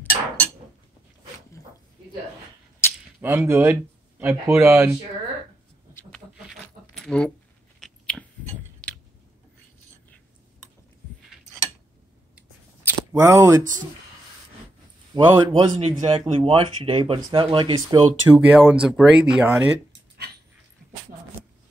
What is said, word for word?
You good? I'm good. I got put on. Shirt. Oh. Well, it's. Well, it wasn't exactly washed today, but it's not like I spilled two gallons of gravy on it.